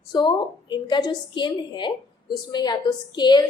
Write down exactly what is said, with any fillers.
सो so, इनका जो skin है उसमें या तो स्केल